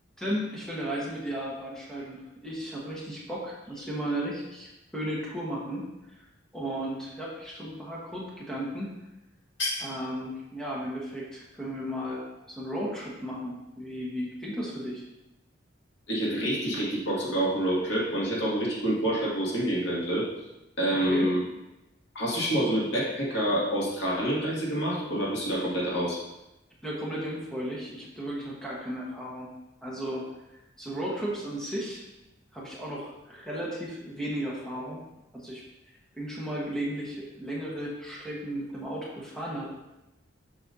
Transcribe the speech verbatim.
Tim, ich will eine Reise mit dir veranstalten. Ich habe richtig Bock, dass wir mal eine richtig schöne Tour machen. Und ich habe schon ein paar Grundgedanken. Ähm, ja, im Endeffekt können wir mal so einen Roadtrip machen. Wie, wie klingt das für dich? Ich hätte richtig, richtig Bock sogar auf einen Roadtrip und ich hätte auch einen richtig coolen Vorschlag, wo es hingehen könnte. Okay. Ähm, Hast du schon mal so eine Backpacker-Australien-Reise gemacht oder bist du da komplett raus? Ich bin ja komplett jungfräulich. Ich habe da wirklich noch gar keine Erfahrung. Also, so Roadtrips an sich habe ich auch noch relativ wenig Erfahrung. Also, ich bin schon mal gelegentlich längere Strecken mit dem Auto gefahren,